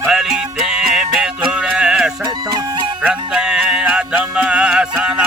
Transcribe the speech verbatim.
फलीते बेदुर सतो रंदे आदम साना